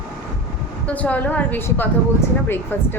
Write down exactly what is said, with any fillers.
তো চলো আর বেশি কথা বলছি না, ব্রেকফাস্টটা